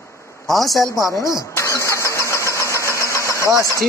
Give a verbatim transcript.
हाँ सेल्फ आ रहे ना बस ठीक।